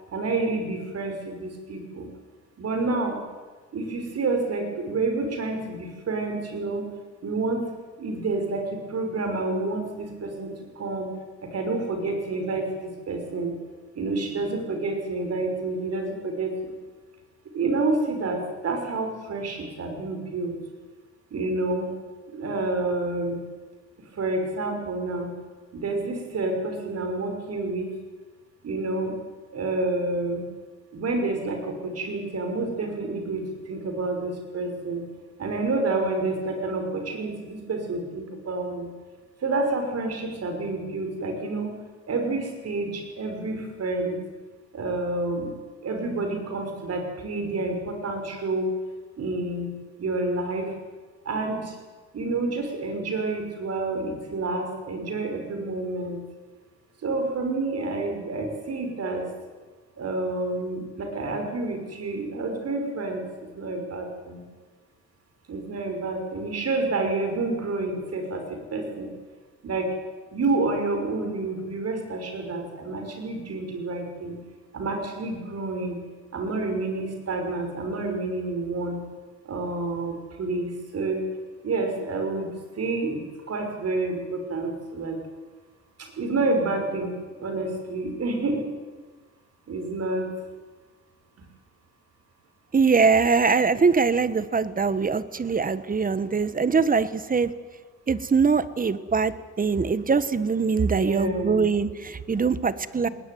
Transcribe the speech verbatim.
Can I really be friends with these people? But now, if you see us like we're even trying to be friends, you know, we want if there's like a program and we want this person to come, like I don't forget to invite this person. You know, she doesn't forget to invite me, he doesn't forget to, you know, see that that's how friendships are being built. You know, um, for example, now there's this uh, person I'm working with. You know, uh, when there's like opportunity, I'm most definitely going to think about this person, and I know that when there's like an opportunity, this person will think about me. So that's how friendships are being built. Like you know, every stage, every friend. Um, everybody comes to like play their important role in your life, and you know just enjoy it while it lasts, enjoy every moment. So for me, i i see it as um like I agree with you, outgrowing friends is not a bad thing. It's not a bad thing. It shows that you even grow yourself as a person. Like you on your own, you will be rest assured that I'm actually doing the right thing. I'm actually growing. I'm not remaining stagnant. I'm not remaining in one uh, place. So yes, I would say it's quite very important. Like it's not a bad thing, honestly. It's not. Yeah, I, I think I like the fact that we actually agree on this. And just like you said, it's not a bad thing. It just even means that you're Yeah. growing. You don't particularly